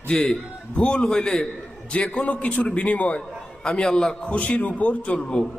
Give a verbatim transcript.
যে ভুল হইলে যে কোনো কিছুর বিনিময় আমি আল্লাহর খুশির উপর চলবো।